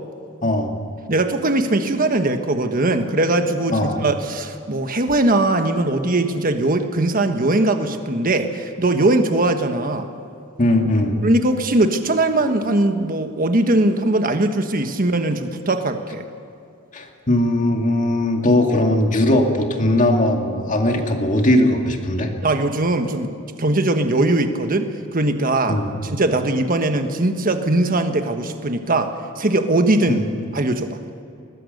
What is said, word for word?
어, 내가 조금 있으면 휴가를 낼 거거든. 그래가지고 어. 진짜 뭐 해외나 아니면 어디에 진짜 여, 근사한 여행 가고 싶은데 너 여행 좋아하잖아. 음, 음. 그러니까 혹시 너 추천할 만한 뭐 어디든 한번 알려줄 수 있으면은 좀 부탁할게. 음, 음, 너 그럼 유럽, 뭐 동남아, 뭐 아메리카 뭐 어디를 가고 싶은데? 나 요즘 좀 경제적인 여유 있거든. 그러니까 음. 진짜 나도 이번에는 진짜 근사한 데 가고 싶으니까 세계 어디든 알려줘봐.